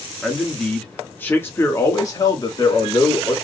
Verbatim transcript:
And indeed, Shakespeare always held that there are no